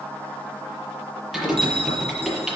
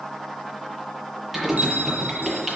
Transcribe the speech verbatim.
(no speech)